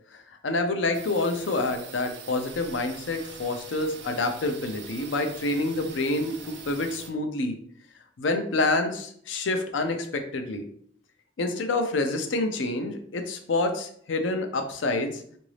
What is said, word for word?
And I would like to also add that positive mindset fosters adaptability by training the brain to pivot smoothly when plans shift unexpectedly. Instead of resisting change, it spots hidden upsides